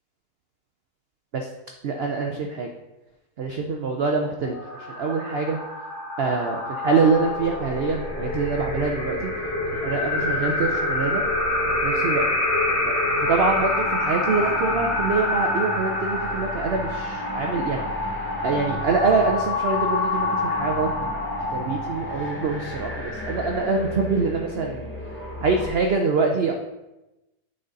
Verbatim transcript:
بس لا، انا انا شايف حاجه، انا شايف الموضوع ده مختلف عشان اول حاجه، آه في الحاله اللي انا فيها حاليا، الحاجات اللي انا بعملها دلوقتي، انا انا شغال كده شغلانه في نفس الوقت. فطبعا برضه في الحاجات اللي انا فيها بقى الكليه مع ايه والحاجات دي كلها، انا مش عامل يعني، يعني انا انا انا لسه مش عارف ده برضه، دي ممكن تكون حاجه غلط في تربيتي او برضه الصراحه، بس انا انا انا بفهم ان انا مثلا عايز حاجه دلوقتي